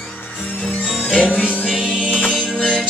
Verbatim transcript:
Everything